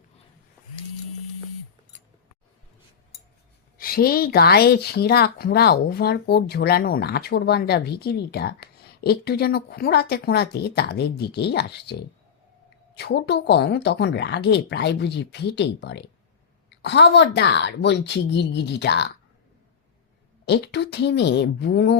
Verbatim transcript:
সেই গায়ে ছিঁড়া খুঁড়া ওভারকোট ঝোলানো নাছোড়বান্দা ভিখিরিটা একটু যেন খোঁড়াতে খোঁড়াতে তাদের দিকেই আসছে। ছোট কং তখন রাগে প্রায় বুঝি ফেটেই পড়ে। খবরদার বলছি গিরগিটিটা। একটু থেমে বুনো